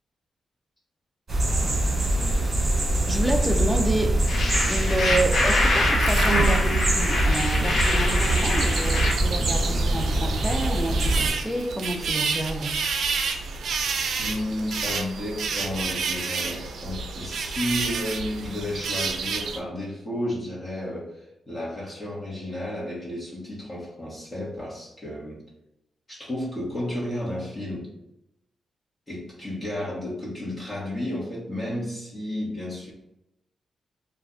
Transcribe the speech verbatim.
Je voulais te demander, le... est-ce que toi, tu préfères regarder euh, personnellement ou tu regardes en documentaire ou en publicité? Comment tu le regardes? Hum, par exemple, si je devais choisir par défaut, je dirais euh, la version originale avec les sous-titres en français parce que je trouve que quand tu regardes un film et que tu gardes, que tu le traduis, en fait, même si, bien sûr,